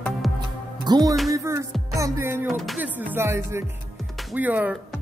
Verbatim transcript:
Golden Reefers, I'm Daniel, this is Isaac. We are